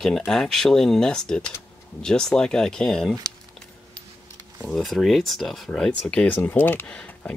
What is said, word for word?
can actually nest it just like I can with the three eighths stuff, right? So case in point, I